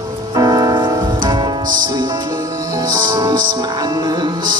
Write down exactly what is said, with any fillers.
Sleepless, this madness.